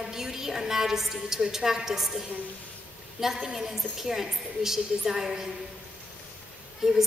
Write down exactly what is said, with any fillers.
beauty or majesty to attract us to him, nothing in his appearance that we should desire him. He was